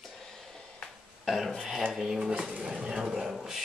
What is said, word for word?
I don't have any with me right now, but I will